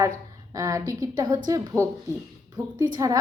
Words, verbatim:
আর টিকিটটা হচ্ছে ভক্তি। ভক্তি ছাড়া